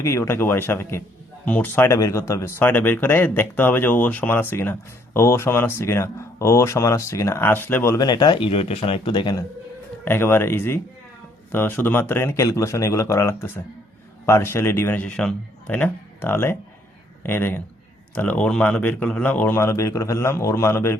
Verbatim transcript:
কি ওটাকে ওয়াই সাপেক্ষে মোট ছয়টা বের করতে হবে। ছয়টা বের করে দেখতে হবে যে ও সমান আসছে কিনা, ও সমান আসছে কিনা, ও সমান আসছে কিনা। আসলে বলবেন এটা ইরোটেশন। একটু দেখে নেন, একেবারে ইজি। তো শুধুমাত্র এখানে ক্যালকুলেশন এগুলো করা লাগতেছে, পার্শিয়ালি ডিফারেন্সিয়েশন, তাই না? তাহলে এই দেখেন, তাহলে ওর মানও বের করে ফেললাম, ওর মানও বের করে ফেললাম, ওর মানও বের